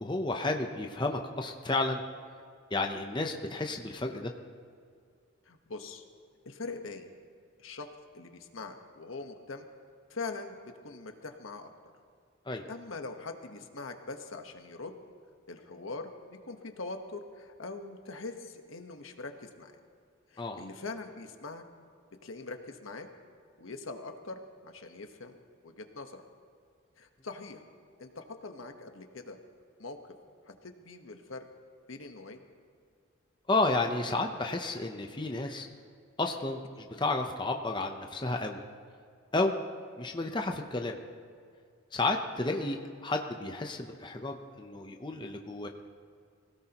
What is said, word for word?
وهو حابب يفهمك أصلًا فعلًا، يعني الناس بتحس بالفرق ده؟ بص، الفرق باين. الشخص اللي بيسمعك وهو مهتم فعلا بتكون مرتاح معاه أكتر. أيوه. أما لو حد بيسمعك بس عشان يرد، الحوار بيكون فيه توتر أو تحس إنه مش مركز معاك. اللي آه. فعلا بيسمعك بتلاقيه مركز معاك ويسأل أكتر عشان يفهم وجهة نظرك. صحيح، انت حصل معاك قبل كده موقف حسيت بيه بالفرق بين النوعين؟ آه، يعني ساعات باحس إن في ناس أصلًا مش بتعرف تعبّر عن نفسها أوي، أو مش مرتاحة في الكلام. ساعات تلاقي حد بيحس بالإحراج إنه يقول اللي جواه.